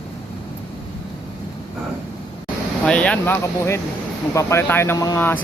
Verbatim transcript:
Ayan mga kabuhid, magpapalit tayo ng mga